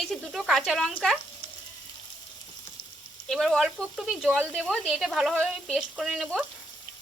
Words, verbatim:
নিয়েছি দুটো কাঁচা লঙ্কা। এবার অল্প একটু আমি জল দেবো, দিয়ে এটা ভালোভাবে পেস্ট করে নেব।